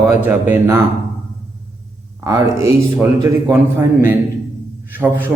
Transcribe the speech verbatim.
পাওয়া যাবে না। আর এই সলিটারি কনফাইনমেন্ট সবসময়